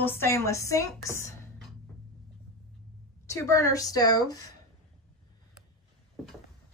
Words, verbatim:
Stainless sinks, two burner stove,